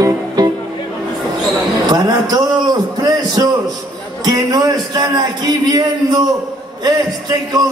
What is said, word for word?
Para todos los presos que no están aquí viendo este